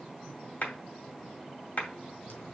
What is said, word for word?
(no speech)